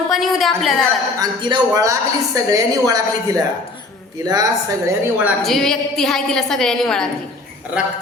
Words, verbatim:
पण येऊ दे आपल्या दारात. आणि तिला वळाकली, सगळ्यांनी वळाकली तिला तिला सगळ्यांनी वळाकली. जी व्यक्ती आहे तिला सगळ्यांनी वळाकली.